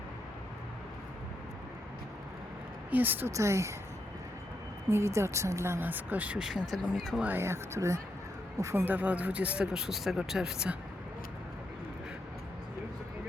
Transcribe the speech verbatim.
Jest tutaj niewidoczny dla nas kościół Świętego Mikołaja, który ufundował dwudziestego szóstego czerwca